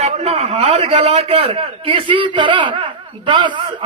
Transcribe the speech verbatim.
अपना हार गलाकर किसी तरह दस